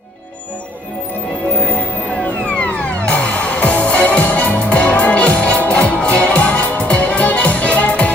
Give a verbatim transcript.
(no speech)